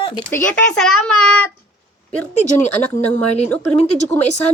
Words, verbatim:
Sige, te, salamat. Pirti dyan yung anak ng Marlene. O, perminti dyan ko maisahan.